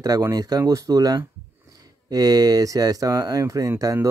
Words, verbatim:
Dragonisca angustula eh, se ha estado enfrentando